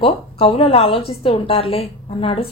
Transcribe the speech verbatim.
కవులలో ఆలోచిస్తూ ఉంటారులే అన్నాడు